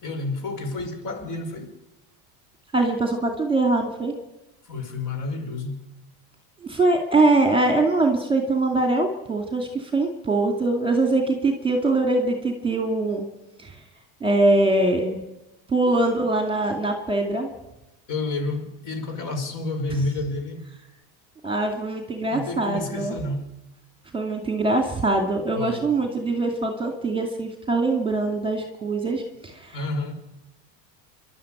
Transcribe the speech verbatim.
Eu lembro, foi o quê? Foi quatro dias, não foi? A gente passou quatro dias lá, não foi? Foi, foi maravilhoso. Foi, é, eu não lembro se foi em Tamandaré ou Porto, acho que foi em Porto. Eu só sei que Titio, tu lembrei de Titio é, pulando lá na, na pedra. Eu lembro, ele com aquela sunga vermelha dele, Ah, foi muito não tem como esquecer, engraçado. não. Foi muito engraçado. Eu Foi. gosto muito de ver foto antiga, assim, ficar lembrando das coisas. Aham.